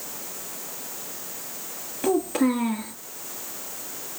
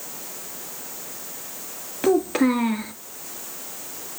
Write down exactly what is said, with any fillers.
Pupa.